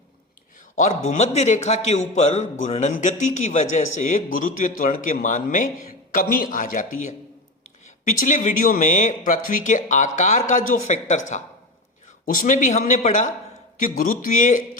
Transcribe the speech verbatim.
और भूमध्य रेखा के ऊपर घूर्णन गति की वजह से गुरुत्वीय त्वरण के मान में कमी आ जाती है। पिछले वीडियो में पृथ्वी के आकार का जो फैक्टर था उसमें भी हमने पढ़ा कि गुरुत्वीय